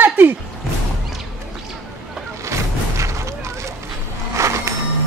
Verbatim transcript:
حياتي.